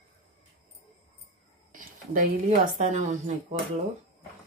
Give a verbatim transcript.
Daily వస్తానే ఉంటున్నాయి కూరలు.